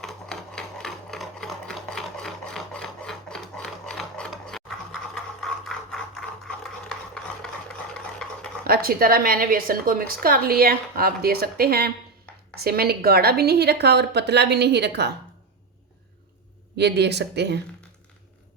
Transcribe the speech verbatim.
अच्छी तरह मैंने बेसन को मिक्स कर लिया है। आप दे सकते हैं इसे मैंने गाढ़ा भी नहीं रखा और पतला भी नहीं रखा, ये देख सकते हैं।